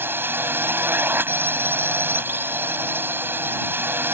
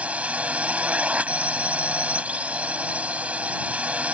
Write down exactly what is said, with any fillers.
(no speech)